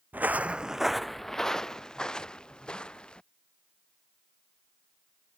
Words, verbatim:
(no speech)